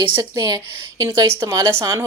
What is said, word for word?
देख सकते हैं, इनका इस्तेमाल आसान